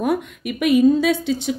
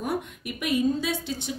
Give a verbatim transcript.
இப்போ இந்த ஸ்டிட்ச்